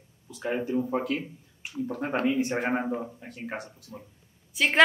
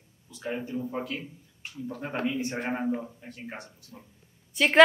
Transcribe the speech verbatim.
buscar el triunfo aquí. Importante también iniciar ganando aquí en casa el próximo. Sí, claro.